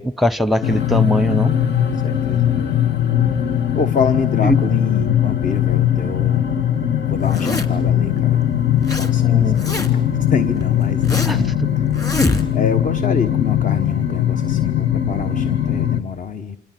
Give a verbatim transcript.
um caixa daquele tamanho, não. Com certeza. Pô, falando em Drácula, em vampiro, velho, eu vou dar uma jantada ali, cara. Sangue, sangue não, mas... é, eu gostaria de comer uma carninha, um negócio assim, vou preparar o jantar e demorar aí.